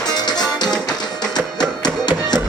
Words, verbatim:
(no speech)